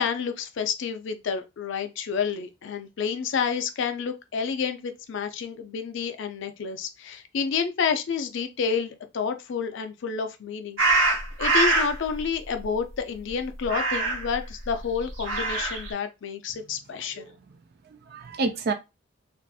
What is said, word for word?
can look festive with the right jewelry, and plain saris can look elegant with matching bindi and necklace. Indian fashion is detailed, thoughtful, and full of meaning. It is not only about the Indian clothing, but the whole combination that makes it special. Exactly.